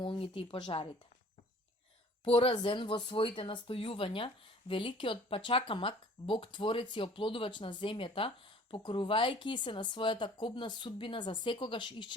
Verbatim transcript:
молњите и пожарите. Поразен во своите настојувања, великиот Пачакамак, бог творец и оплодувач на земјата, покорувајќи се на својата кобна судбина, за секогаш